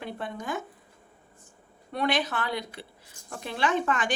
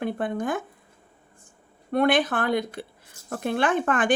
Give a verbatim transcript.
பண்ணி பாருங்கள், மூணே ஹால் இருக்குது. ஓகேங்களா? இப்போ அதே